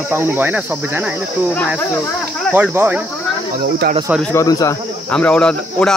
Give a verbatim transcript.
पाउनु भएन सबैजना हैन, त्यो मा यसो फल्ट भयो हैन। अब उताबाट सर्भिस गर्नुहुन्छ हाम्रो ओडा ओडा